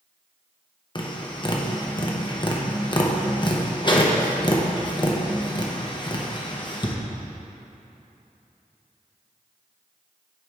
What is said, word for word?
(no speech)